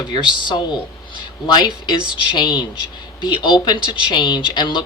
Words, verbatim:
of your soul. Life is change. Be open to change and look